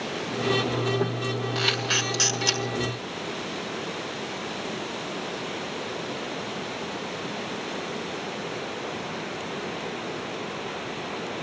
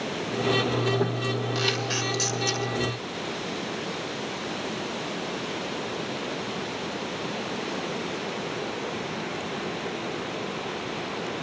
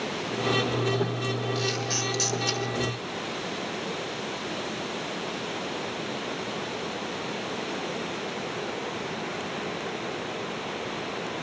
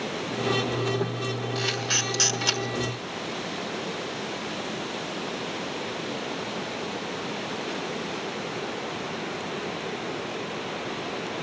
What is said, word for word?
(no speech)